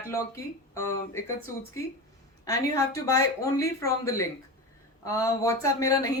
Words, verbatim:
catalog की एकच suits की, and you have to buy only from the link. WhatsApp मेरा नहीं